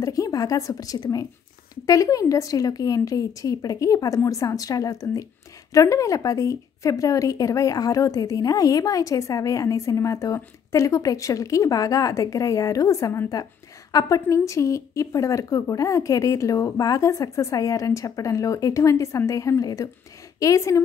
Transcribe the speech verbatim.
అందరికీ బాగా సుపరిచితమే. తెలుగు ఇండస్ట్రీలోకి ఎంట్రీ ఇచ్చి ఇప్పటికీ పదమూడు సంవత్సరాలు అవుతుంది. రెండు వేల పది ఫిబ్రవరి ఇరవై ఆరో తేదీన ఏ మాయ చేసావే అనే సినిమాతో తెలుగు ప్రేక్షకులకి బాగా దగ్గరయ్యారు సమంత. అప్పటి నుంచి ఇప్పటి వరకు కూడా కెరీర్లో బాగా సక్సెస్ అయ్యారని చెప్పడంలో ఎటువంటి సందేహం లేదు. ఏ సినిమా